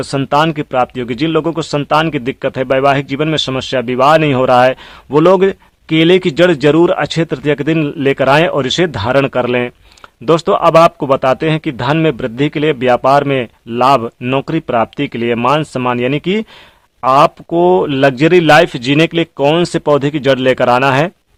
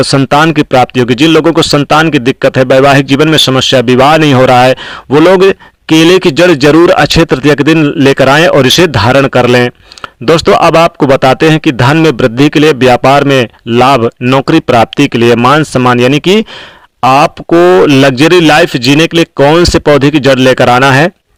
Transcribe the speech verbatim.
संतान की प्राप्ति होगी। जिन लोगों को संतान की दिक्कत है, वैवाहिक जीवन में समस्या, विवाह नहीं हो रहा है, वो लोग केले की जड़ जरूर अक्षय तृतीया के दिन लेकर आएं और इसे धारण कर लें। दोस्तों, अब आपको बताते हैं कि धन में वृद्धि के लिए, व्यापार में लाभ, नौकरी प्राप्ति के लिए, मान सम्मान यानी कि आपको लग्जरी लाइफ जीने के लिए कौन से पौधे की जड़ लेकर आना है।